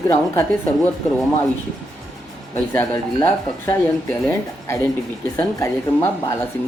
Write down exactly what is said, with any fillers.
Ground ખાતે શરૂઆત કરવામાં આવી છે. મહીસાગર જિલ્લા કક્ષા યંગ ટેલેન્ટ આઇડેન્ટિફિકેશન કાર્યક્રમમાં બાલાસિનોર